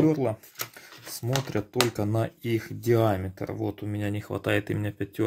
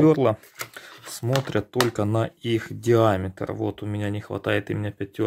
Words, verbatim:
Перла смотрят только на их диаметр. Вот у меня не хватает именно пятерки.